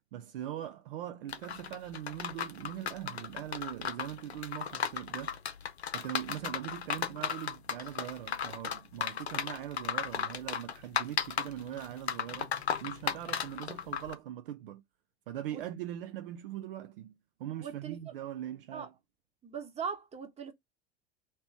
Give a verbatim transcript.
بس هو هو الكارثة فعلا إن اليومين دول من الأهل الأهل زي ما أنت بتقول الموقف ده. لكن مثلا لما جيت اتكلمت معاها تقول لي دي عيلة صغيرة، ما هو ما هو الفكرة إنها عيلة صغيرة، إن هي لو ما اتحجمتش كده من وهي عيلة صغيرة مش هتعرف إن ده صح وغلط لما تكبر، فده و- بيؤدي للي إحنا بنشوفه دلوقتي. هما مش فاهمين والتليفون، ده ولا إيه مش عارف. اه بالظبط. والتليفون